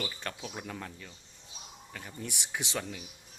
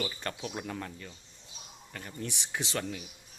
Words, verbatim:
โดดกับพวกรถน้ำมันอยู่นะครับนี่คือส่วนหนึ่ง